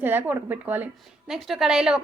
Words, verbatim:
దాకా ఉడకబెట్టుకోవాలి. నెక్స్ట్ కడాయిలో